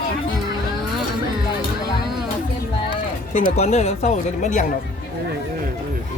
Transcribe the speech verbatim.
เส้นกับก้อนเนื้อแล้วเศร้าจะไม่เลี้ยงหรอก